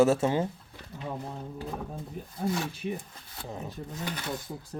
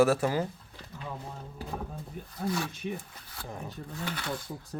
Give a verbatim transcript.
دادتمو؟ ها ما عندي شيء شيء بدنا نخلصه